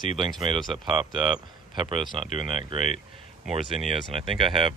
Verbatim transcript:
seedling tomatoes that popped up. Pepper that's not doing that great. More zinnias, and I think I have